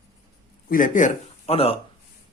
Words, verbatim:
为了变，哦呢，